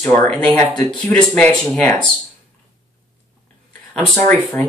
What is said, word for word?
store and they have the cutest matching hats. I'm sorry, Frank.